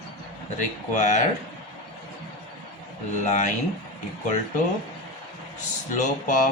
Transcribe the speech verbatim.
required line equal to slope of